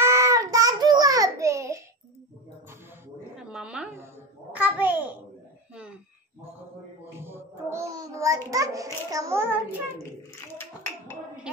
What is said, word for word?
দাদু খাবে, মামা খাবে। হুম, কেমন আছে?